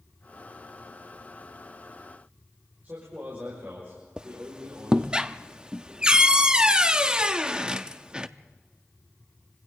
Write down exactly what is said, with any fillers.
Such was, I felt, the only